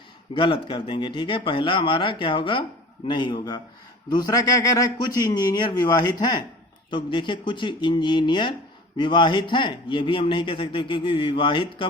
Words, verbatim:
गलत कर देंगे, ठीक है। पहला हमारा क्या होगा, नहीं होगा। दूसरा क्या कह रहा है, कुछ इंजीनियर विवाहित हैं, तो देखिए कुछ इंजीनियर विवाहित हैं, ये भी हम नहीं कह सकते क्योंकि विवाहित का